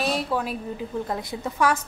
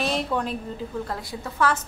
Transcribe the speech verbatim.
অনেক অনেক beautiful collection. তো ফার্স্ট